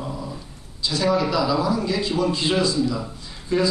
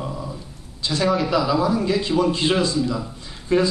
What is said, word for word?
어, 재생하겠다라고 하는 게 기본 기조였습니다. 그래서